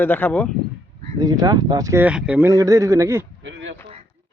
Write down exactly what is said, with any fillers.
দেখাবো দিঘিটা। তো আজকে মেন গেট দিয়ে ঢুকি নাকি?